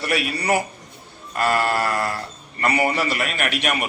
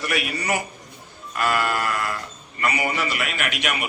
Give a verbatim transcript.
இதில் இன்னும் நம்ம வந்து அந்த லைன் அடிக்காமல்